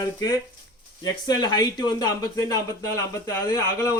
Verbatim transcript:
இருக்கு. XL height வந்து ஐம்பத்தி ரெண்டு ஐம்பத்தி நாலு ஐம்பத்தி ஆறு, அகலம்